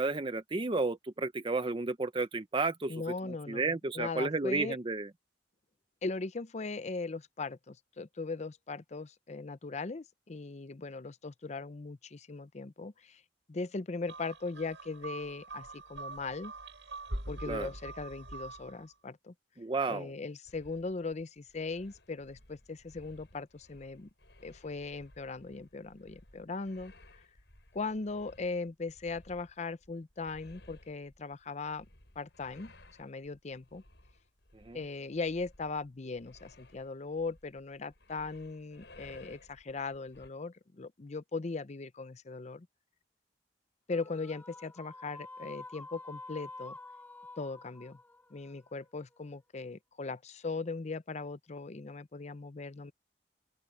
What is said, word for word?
degenerativa o tú practicabas algún deporte de alto impacto, sufriste No, un no, no, accidente? O sea, ¿cuál nada, es el fue origen de? el origen fue, eh, los partos. Tu tuve dos partos, eh, naturales y, bueno, los dos duraron muchísimo tiempo. Desde el primer parto ya quedé así como mal, porque duró Claro. cerca de veintidós horas parto. Guau. Eh, el segundo duró dieciséis, pero después de ese segundo parto se me, eh, fue empeorando y empeorando y empeorando. Cuando eh, empecé a trabajar full time, porque trabajaba part-time, o sea, medio tiempo, Ujú. eh, y ahí estaba bien, o sea, sentía dolor, pero no era tan, eh, exagerado el dolor, lo yo podía vivir con ese dolor. Pero cuando ya empecé a trabajar, eh, tiempo completo, todo cambió. Mi mi cuerpo es como que colapsó de un día para otro y no me podía mover, no